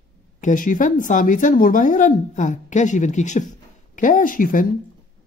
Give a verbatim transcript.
كاشفا صامتا مباهرا آه كاشفا كيكشف كاشفا